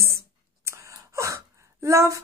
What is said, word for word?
Love